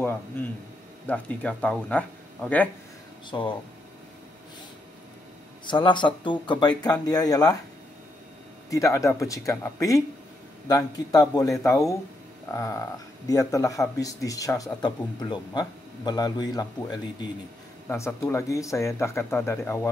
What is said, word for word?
hmm, dah tiga tahun lah. Okay, so salah satu kebaikan dia ialah tidak ada percikan api dan kita boleh tahu uh, dia telah habis discharge ataupun belum uh, melalui lampu L E D ni. Dan satu lagi saya dah kata dari awal,